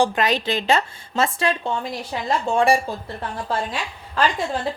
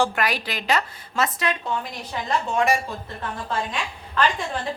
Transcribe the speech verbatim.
Bright red mustard காம்பினேஷன்ல border கொடுத்துருக்காங்க பாருங்க. அடுத்தது வந்து